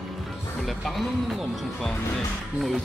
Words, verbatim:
원래 빵 먹는 거 엄청 좋아하는데 뭔가 요즘